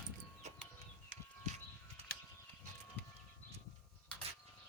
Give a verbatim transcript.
(no speech)